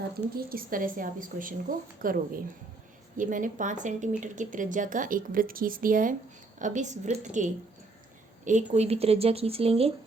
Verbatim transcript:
बताती हूँ कि किस तरह से आप इस क्वेश्चन को करोगे। ये मैंने पाँच सेंटीमीटर की त्रिज्या का एक वृत्त खींच दिया है। अब इस वृत्त के एक कोई भी त्रिज्या खींच लेंगे